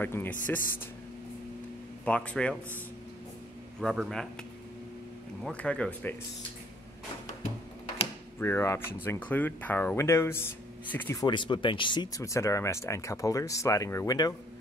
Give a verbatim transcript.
Parking assist, box rails, rubber mat, and more cargo space. Rear options include power windows, sixty forty split bench seats with center armrest and cup holders, sliding rear window,